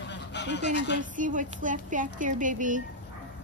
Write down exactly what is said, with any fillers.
You're gonna go see what's left back there, baby.